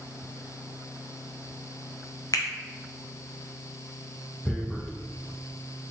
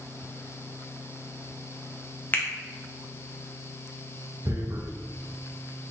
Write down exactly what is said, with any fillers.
Paper.